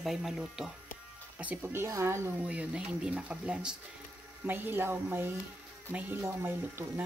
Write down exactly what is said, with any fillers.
sabay maluto. Kasi pag ihalo mo yun na hindi naka-blanch, may hilaw, may may hilaw, may luto na.